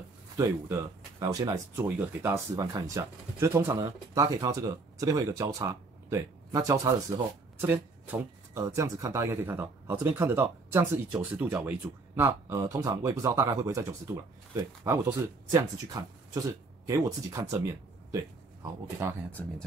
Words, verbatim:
队伍的，来，我先来做一个给大家示范看一下。就是通常呢，大家可以看到这个这边会有一个交叉，对，那交叉的时候，这边从呃这样子看，大家应该可以看到，好，这边看得到，这样是以九十度角为主。那呃通常我也不知道大概会不会在九十度了，对，反正我都是这样子去看，就是给我自己看正面，对，好，我给大家看一下正面这样。